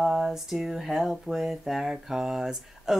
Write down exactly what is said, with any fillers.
To help with our cause. Oh.